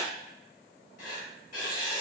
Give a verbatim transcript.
(no speech)